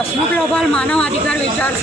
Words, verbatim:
हसमुख लोभाल मानव अधिकार विचार